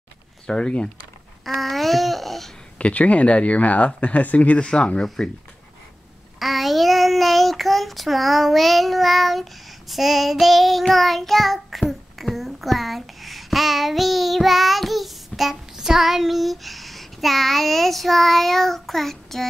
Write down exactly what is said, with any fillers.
Start it again. I... Get your hand out of your mouth. Sing me the song real pretty. I am an acorn small and round, sitting on the cuckoo ground. Everybody steps on me, that is why I'll crack your